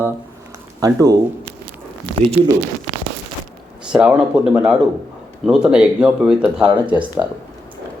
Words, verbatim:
అంటూ ద్విజులు శ్రావణ పూర్ణిమ నాడు నూతన యజ్ఞోపవీత ధారణ చేస్తారు.